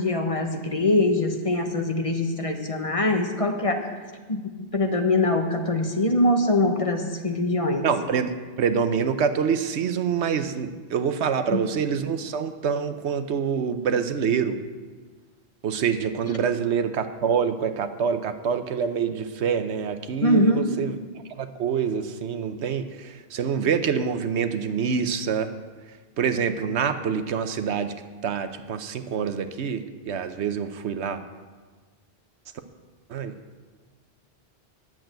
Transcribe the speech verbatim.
As igrejas, tem essas igrejas tradicionais, qual que é? Predomina o catolicismo ou são outras religiões? Não, pre, predomina o catolicismo, mas eu vou falar para você, eles não são tão quanto o brasileiro. Ou seja, quando o brasileiro católico é católico, católico ele é meio de fé, né? Aqui você Uhum. vê aquela coisa assim, não tem, você não vê aquele movimento de missa. Por exemplo, Nápoles, que é uma cidade que está tipo umas cinco horas daqui, e às vezes eu fui lá bastante,